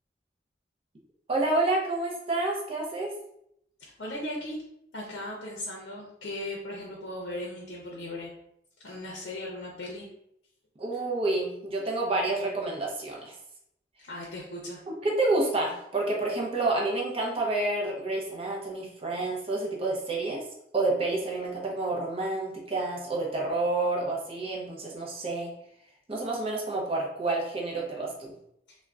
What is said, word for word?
Hola, hola, ¿cómo estás? ¿Qué haces? Hola Jackie, acá pensando que, por ejemplo, puedo ver en mi tiempo libre alguna serie, alguna peli. Uy, yo tengo varias recomendaciones. Ay, te escucho. ¿Qué te gusta? Porque, por ejemplo, a mí me encanta ver Grey's Anatomy, Friends, todo ese tipo de series o de pelis. A mí me encanta como románticas o de terror o así. Entonces, no sé, no sé más o menos como por cuál género te vas tú.